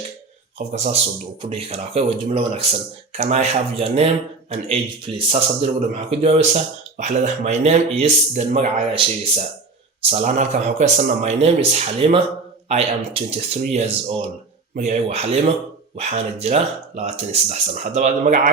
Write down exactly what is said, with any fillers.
qofka saas uu ku dhigi karaa ka waa jumlo wanaagsan can I have your name and age please saas hadii lagu dhamaa ku jawaabaysa waxa la my name is then magacaaga sheegaysa salaan halkan waxa ku haysanaa my name is Halima I am twenty-three years old magacaygu waa Halima waxaana jira labaatan iyo saddex sano hadaba magacaaga